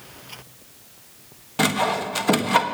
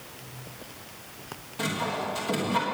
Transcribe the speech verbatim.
(no speech)